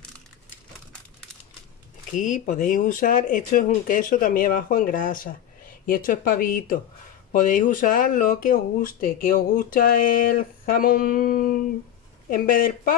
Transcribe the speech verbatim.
Aquí podéis usar, esto es un queso también bajo en grasa y esto es pavito. Podéis usar lo que os guste, que os gusta el jamón en vez del pavo.